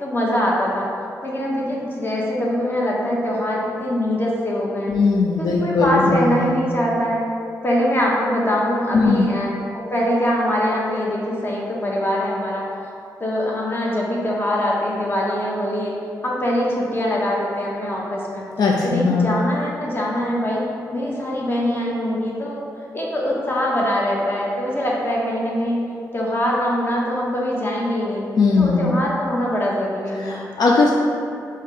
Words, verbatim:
तो मज़ा आता था। लेकिन अब देखिए जैसे कभी-कभी लगता है त्योहार कितने नीरस से हो गए हैं, हुँ, क्योंकि कोई बिल्कुल। पास रहना ही नहीं चाहता है। पहले मैं आपको बताऊँ अभी हुँ। अ, पहले क्या हमारे यहाँ पे देखिए संयुक्त परिवार है हमारा, तो हम ना जब भी त्योहार आते हैं, दिवाली है, होली है, हम पहले ही छुट्टियाँ लगा देते हैं अपने ऑफ़िस में। कि अच्छा, नहीं हाँ। जाना है तो जाना है भाई, मेरी सारी बहनें आई होंगी तो एक उत्साह बना रहता है। तो मुझे लगता है कहीं न कहीं त्योहार ना होना तो हम कभी जाएँगे ही नहीं, तो हुँ। त्योहार का होना बड़ा ज़रूरी होता है। अगर